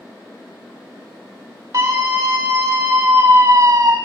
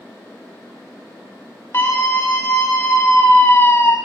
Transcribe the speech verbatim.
(no speech)